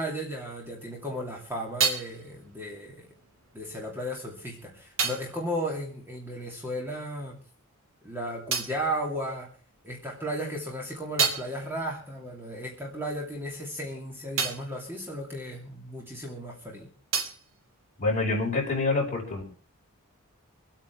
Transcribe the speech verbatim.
Ella ya, ya tiene como la fama de, de, de ser la playa surfista. No, es como en, en Venezuela, la Cuyagua, estas playas que son así como las playas rastas. Bueno, esta playa tiene esa esencia, digámoslo así, solo que es muchísimo más frío. Bueno, yo nunca he tenido la oportunidad